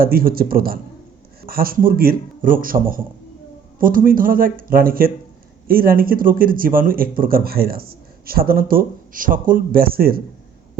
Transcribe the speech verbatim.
ইত্যাদি হচ্ছে প্রধান। হাঁস মুরগির রোগসমূহ, প্রথমেই ধরা যাক রানীক্ষেত। এই রানীক্ষেত রোগের জীবাণু এক প্রকার ভাইরাস, সাধারণত সকল ব্যাচের